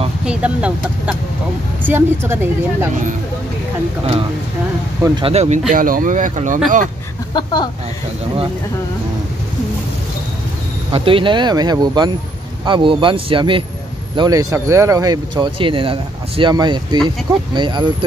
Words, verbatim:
黑燈流特特講，只啱做個地點流，近講啊。คนชาเดอร์มินเตียหล่อไม่แม่กันหล่อไม่อ้อจังว่าอ่ะตุ้ยเนี่ยไม่ให้บัวบันอ่ะบัวบันเสียมีเราเลยสักเจอเราให้โชว์ที่เนี่ยนะเสียไม่ตุ้ยก็ไม่เอา